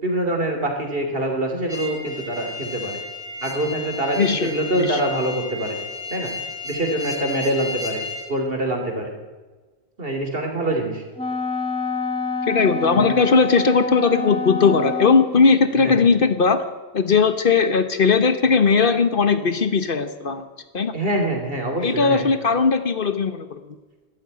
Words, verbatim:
বিভিন্ন ধরনের বাকি যে খেলাগুলো আছে সেগুলো কিন্তু তারা খেলতে পারে। আগ্রহ থাকলে তারা কিন্তু নিশ্চয়ই, সেগুলোতেও তারা নিশ্চয়ই। ভালো করতে পারে, তাই না? দেশের জন্য একটা মেডেল আনতে পারে, গোল্ড মেডেল আনতে পারে। না, এই জিনিসটা অনেক ভালো জিনিস। সেটাই বন্ধু, আমাদেরকে আসলে চেষ্টা করতে হবে তাদেরকে উদ্বুদ্ধ করার। এবং তুমি এক্ষেত্রে একটা হ্যাঁ জিনিস দেখবা যে হচ্ছে আহ, ছেলেদের থেকে মেয়েরা কিন্তু অনেক বেশি পিছিয়ে আছে বাংলাদেশ, তাই না? হ্যাঁ হ্যাঁ হ্যাঁ, অবশ্যই, এটার হ্যাঁ। আসলে কারণটা কি বলে তুমি মনে করো?